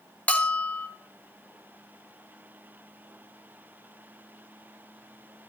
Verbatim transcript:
(no speech)